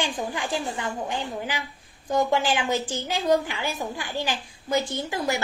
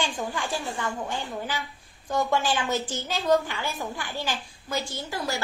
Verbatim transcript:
Lên số điện thoại trên một dòng hộ em với nào. Rồi quần này là mười chín này, Hương tháo lên số điện thoại đi này. mười chín từ mười bảy